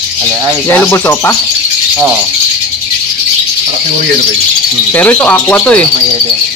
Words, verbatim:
Ay, yellow ball sopa? Oo. Para siguro yellow ba yun? Hmm. Pero ito aqua to eh.